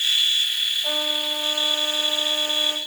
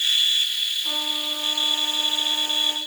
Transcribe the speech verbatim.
(no speech)